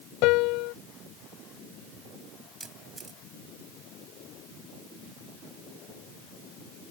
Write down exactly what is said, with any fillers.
(no speech)